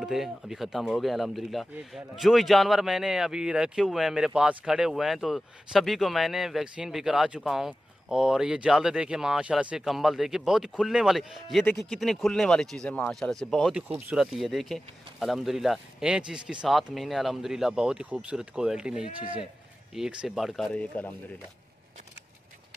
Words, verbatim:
थे अभी ख़त्म हो गए अल्हम्दुलिल्लाह। जो ही जानवर मैंने अभी रखे हुए हैं मेरे पास खड़े हुए हैं तो सभी को मैंने वैक्सीन भी करा चुका हूँ। और ये जाल देखिए माशाल्लाह से, कंबल देखिए बहुत ही खुलने वाली, ये देखिए कितनी खुलने वाली चीज़ है माशाल्लाह से, बहुत ही खूबसूरत। ये देखें अल्हम्दुलिल्लाह ये चीज़ की सात महीने अल्हम्दुलिल्लाह बहुत ही खूबसूरत क्वालिटी में ये चीज़ें एक से बढ़कर एक अल्हम्दुलिल्लाह।